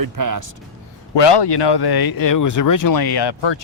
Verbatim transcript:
past? Well, you know, they, it was originally uh, purchased